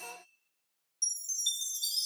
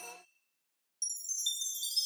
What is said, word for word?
(no speech)